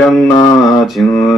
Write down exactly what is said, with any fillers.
天呐，请